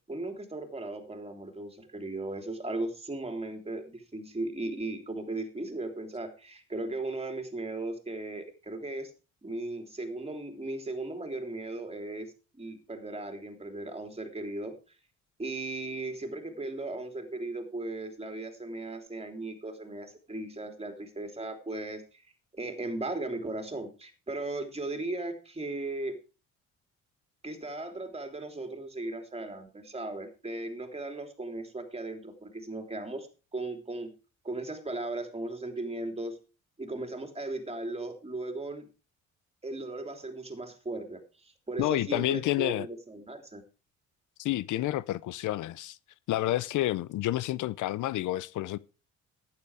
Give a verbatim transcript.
Uno nunca está preparado para la muerte de un ser querido. Eso es algo sumamente difícil y, y como que difícil de pensar. Creo que uno de mis miedos, que creo que es mi segundo, mi segundo mayor miedo, es perder a alguien, perder a un ser querido. Y siempre que pierdo a un ser querido, pues la vida se me hace añicos, se me hace trizas, la tristeza pues eh, embarga mi corazón. Pero yo diría que que está a tratar de nosotros de seguir hacia adelante, ¿sabes? De no quedarnos con eso aquí adentro, porque si nos quedamos con, con, con esas palabras, con esos sentimientos y comenzamos a evitarlo, luego el dolor va a ser mucho más fuerte. Por No, eso y también siempre es bueno tiene, desahogarse. sí, tiene repercusiones. La verdad es que yo me siento en calma, digo, es por eso